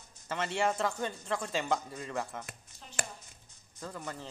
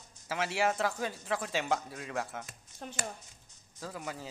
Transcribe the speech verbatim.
Sama dia, terus aku, terus aku ditembak dari belakang. Sama siapa? Itu temannya.